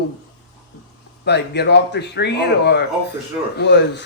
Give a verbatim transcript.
like get off the street oh, or oh for sure was